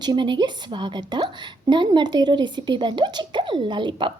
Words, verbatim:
ಅಜ್ಜಿ ಮನೆಗೆ ಸ್ವಾಗತ. ನಾನು ಮಾಡ್ತಾ ಇರೋ ರೆಸಿಪಿ ಬಂದು ಚಿಕನ್ ಲಾಲಿಪಾಪ್.